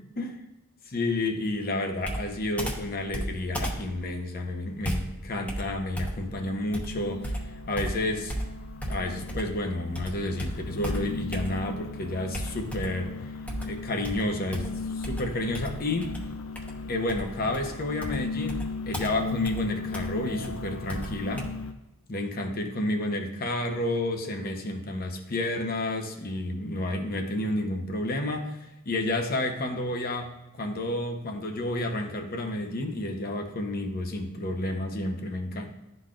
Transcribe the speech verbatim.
Sí, y la verdad ha sido una alegría inmensa, me, me encanta, me acompaña mucho, a veces, a veces pues bueno, uno a veces se siente solo y ya nada porque ella es súper eh, cariñosa, es súper cariñosa y eh, bueno, cada vez que voy a Medellín, ella va conmigo en el carro y súper tranquila. Le encanta ir conmigo en el carro, se me sientan las piernas y no, hay, no he tenido ningún problema. Y ella sabe cuándo voy a, cuándo, cuándo yo voy a arrancar para Medellín y ella va conmigo sin problema siempre, me encanta.